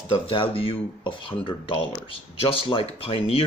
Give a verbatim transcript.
the value of one hundred dollars. Just like Pioneer